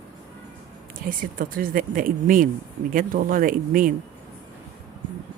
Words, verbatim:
تحسي التطريز ده ده ادمان بجد والله، ده ادمان.